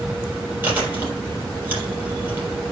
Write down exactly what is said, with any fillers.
(no speech)